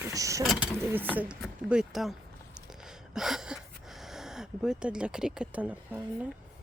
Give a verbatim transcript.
Тут ще, дивіться, бита. Бита для крікета, напевно.